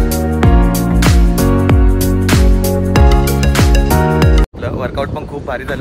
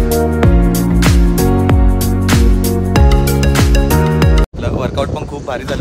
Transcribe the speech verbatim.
Workout पण खूप भारी झालं.